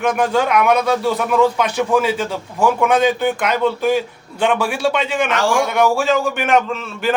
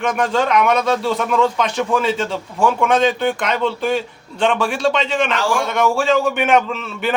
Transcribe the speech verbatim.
जर आम्हाला तर दिवसात रोज पाचशे फोन येतात, फोन कोणाचा येतोय काय बोलतोय जरा बघितलं पाहिजे का नाही? उगाच उगं बिना बिना